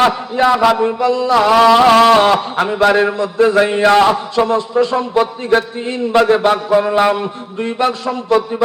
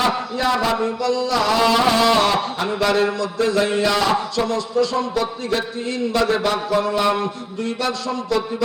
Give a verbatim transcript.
ইয়া হাবিবাল্লাহ, আমি বাড়ির মধ্যে যাইয়া সমস্ত সম্পত্তিকে তিন ভাগে ভাগ করলাম, দুই ভাগ সম্পত্তি